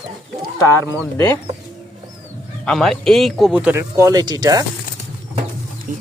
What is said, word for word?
তার মধ্যে আমার এই কবুতরের কোয়ালিটিটা